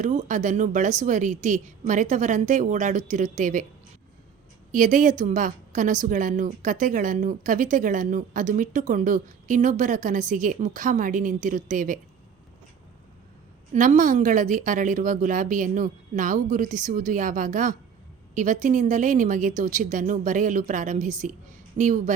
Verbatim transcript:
ಅದನ್ನು ಬಳಸುವ ರೀತಿ ಮರೆತವರಂತೆ ಓಡಾಡುತ್ತಿರುತ್ತೇವೆ. ಎದೆಯ ತುಂಬ ಕನಸುಗಳನ್ನು, ಕತೆಗಳನ್ನು, ಕವಿತೆಗಳನ್ನು ಅದು ಮಿಟ್ಟುಕೊಂಡು ಇನ್ನೊಬ್ಬರ ಕನಸಿಗೆ ಮುಖ ಮಾಡಿ ನಿಂತಿರುತ್ತೇವೆ. ನಮ್ಮ ಅಂಗಳದಿ ಅರಳಿರುವ ಗುಲಾಬಿಯನ್ನು ನಾವು ಗುರುತಿಸುವುದು ಯಾವಾಗ? ಇವತ್ತಿನಿಂದಲೇ ನಿಮಗೆ ತೋಚಿದ್ದನ್ನು ಬರೆಯಲು ಪ್ರಾರಂಭಿಸಿ. ನೀವು